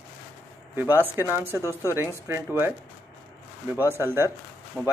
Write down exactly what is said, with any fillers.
विवास के नाम से दोस्तों रिंग्स प्रिंट हुआ है, विवास हलदर।